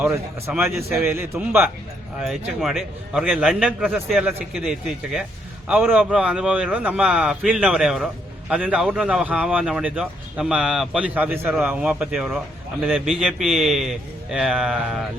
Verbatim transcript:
ಅವರ ಸಮಾಜ ಸೇವೆಯಲ್ಲಿ ತುಂಬಾ ಹೆಚ್ಚಿಗೆ ಮಾಡಿ ಅವರಿಗೆ ಲಂಡನ್ ಪ್ರಶಸ್ತಿ ಎಲ್ಲ ಸಿಕ್ಕಿದೆ ಇತ್ತೀಚೆಗೆ. ಅವರು ಒಬ್ಬರು ಅನುಭವ ಇರೋ ನಮ್ಮ ಫೀಲ್ಡ್ನವರೇ ಅವರು. ಅದರಿಂದ ಅವ್ರನ್ನ ನಾವು ಆಹ್ವಾನ ಮಾಡಿದ್ದು. ನಮ್ಮ ಪೊಲೀಸ್ ಆಫೀಸರ್ ಉಮಾಪತಿ ಅವರು, ಆಮೇಲೆ ಬಿಜೆಪಿ